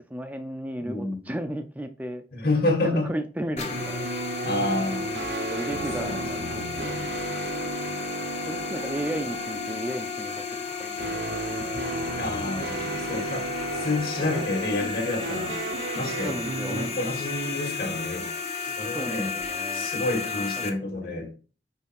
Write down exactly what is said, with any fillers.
その辺にいるおっちゃんに聞いて、そこ行ってみるとか、あイレギュラーな感じですけど、それってなんか エーアイ に聞いて エーアイ に決めさせるとか。ああ、そうか。数字調べてね、やるだけだったら、ましてや、同じですからね。それはね、すごい感じてることで、